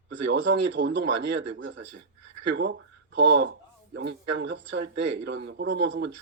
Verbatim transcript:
그래서 여성이 더 운동 많이 해야 되고요, 사실. 그리고 더 영양 섭취할 때 이런 호르몬 성분